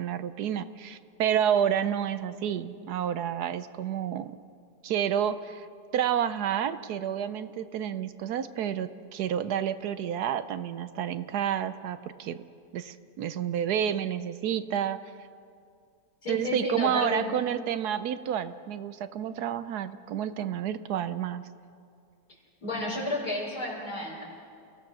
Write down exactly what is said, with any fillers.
una rutina, pero ahora no es así, ahora es como quiero trabajar, quiero obviamente tener mis cosas, pero quiero darle prioridad también a estar en casa porque pues, es un bebé, me necesita. Sí, Entonces sí, estoy sí, como ahora con totalmente. el tema virtual, me gusta como trabajar como el tema virtual más. Bueno, yo creo que eso es una ventaja.